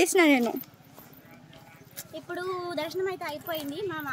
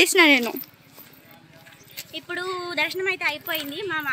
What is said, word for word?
చేసిన నేను ఇప్పుడు దర్శనం అయితే అయిపోయింది. మా